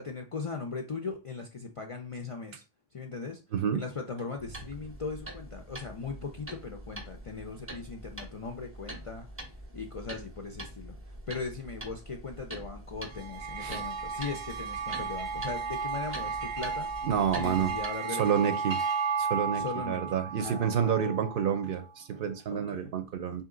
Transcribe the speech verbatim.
tener cosas a nombre tuyo en las que se pagan mes a mes. ¿Sí me entendés? Uh-huh. En las plataformas de streaming todo eso cuenta. O sea, muy poquito, pero cuenta. Tener un servicio de internet a tu nombre cuenta y cosas así por ese estilo. Pero decime, vos qué cuentas de banco tenés en este momento. Si sí, es que tenés cuentas de banco. O sea, ¿de qué manera mueves tu plata? No, mano. Solo Nequi. Solo Nequi, la verdad. Y estoy pensando en abrir Bancolombia. Estoy pensando en abrir Bancolombia.